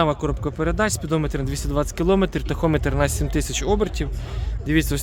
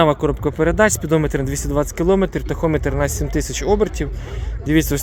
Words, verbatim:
Коробка передач, спідометр на двісті двадцять кілометрів, тахометр на сім тисяч обертів. Дивіться, ось